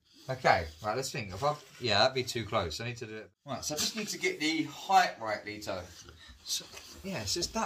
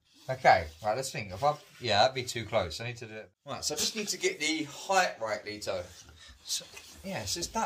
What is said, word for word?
Okay, right, let's think. If I, yeah, that'd be too close. I need to do it. Right, so I just need to get the height right, Lito. So, yeah, so it's that.